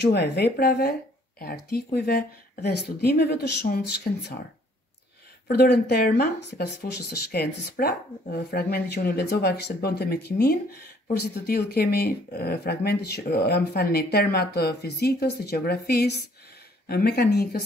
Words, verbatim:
gjuha e veprave, e artikujve dhe studimeve të shumtë shkencor. Përdoren terma, si pas fushës së shkencës pra, fragmenti që unë lexova kishte të bënte me kimin, por si të tillë kemi fragmente që, më falni, terma të fizikës, të gjeografisë, mekanikës,